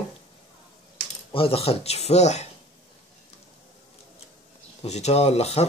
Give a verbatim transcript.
وهذا خل التفاح وجيت الاخر